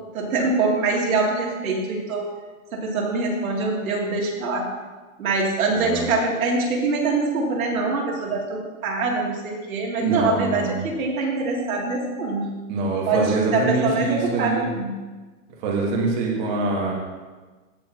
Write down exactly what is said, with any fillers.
tô tendo um pouco mais de auto-respeito e tô, se a pessoa não me responde, eu, eu deixo falar. Mas antes a gente, ficava, a gente fica inventando desculpa, né? Não, a pessoa deve estar ocupada, não sei o quê. Mas não, a verdade é que quem tá interessado responde. Não, eu Pode ser que a pessoa mais ocupada. Eu fazia exatamente isso aí com a...